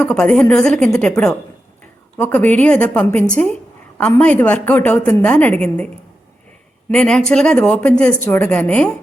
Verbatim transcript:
ఒక పదిహేను రోజుల కిందట ఎప్పుడో ఒక వీడియో ఏదో పంపించి అమ్మ ఇది వర్కౌట్ అవుతుందా అని అడిగింది. నేను యాక్చువల్గా అది ఓపెన్ చేసి చూడగానే